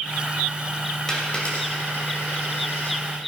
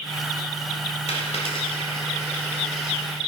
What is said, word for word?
(no speech)